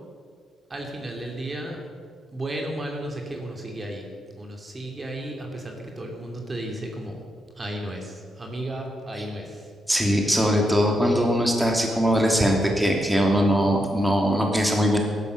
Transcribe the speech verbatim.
al final del día, bueno, malo, no sé qué, uno sigue ahí. Uno sigue ahí a pesar de que todo el mundo te dice como, ahí no es, amiga, ahí no es. Sí, sobre todo cuando uno está así como adolescente, que, que uno no, no, no piensa muy bien